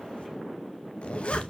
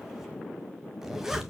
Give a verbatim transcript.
Huh.